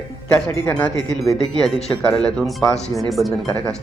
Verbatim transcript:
त्यासाठी त्यांना तेथील वैद्यकीय अधीक्षक कार्यालयातून पास घेणे बंधनकारक असते.